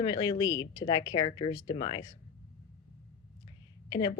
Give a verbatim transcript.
ultimately lead to that character's demise. And it